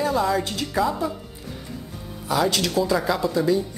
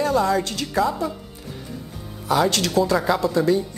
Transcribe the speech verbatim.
bela arte de capa. A arte de contracapa também